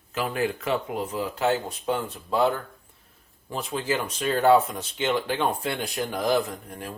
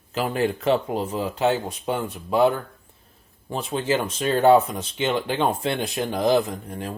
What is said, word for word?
Gonna need a couple of uh, tablespoons of butter. Once we get them seared off in a skillet, they're gonna finish in the oven, and then